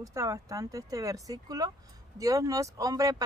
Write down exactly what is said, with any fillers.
gusta bastante este versículo. Dios no es hombre para